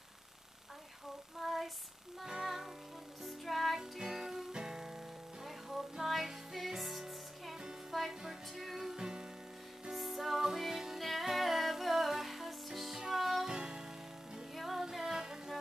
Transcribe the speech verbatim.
I hope my smile can distract you. I hope my fists can fight for two, so it never has to show. You'll never know.